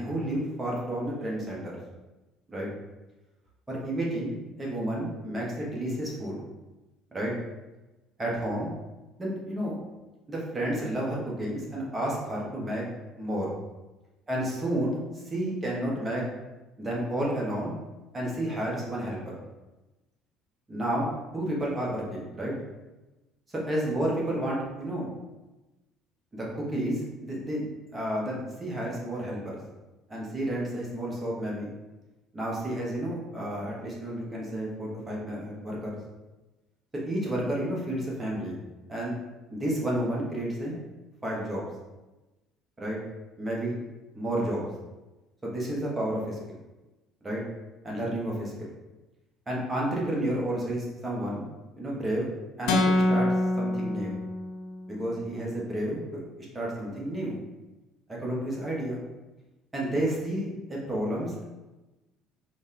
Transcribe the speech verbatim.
who live far from the trend centers, right? Or imagine a woman makes a delicious food, right, at home. Then you know the friends love her cookings and ask her to make more. And soon she cannot make them all alone, and she hires one helper. Now two people are working, right? So as more people want, you know, the cookies, they, they uh, then she hires more helpers, and she rents a small shop maybe. Now she has, you know, uh, at least, you know, you can say four to five uh, workers. So each worker, you know, feeds a family, and this one woman creates a five jobs, right? Maybe more jobs. So this is the power of a skill, right? And learning of a skill. An entrepreneur also is someone, you know, brave and to start something new, because he has a brave to start something new according to his idea. And they see a problems